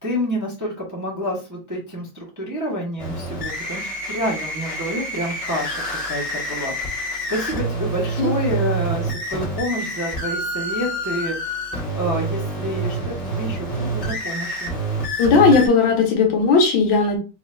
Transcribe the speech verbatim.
Ты мне настолько помогла с вот этим структурированием всего, потому что реально у меня в голове прям каша какая-то была. Спасибо тебе большое э, за твою помощь, за твои советы. А, Если что, к тебе еще приду за помощью. Да, я была рада тебе помочь, и я